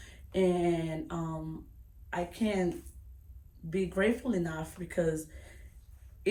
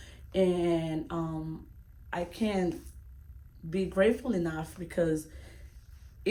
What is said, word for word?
And um, I can't be grateful enough because